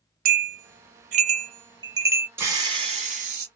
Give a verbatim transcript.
(no speech)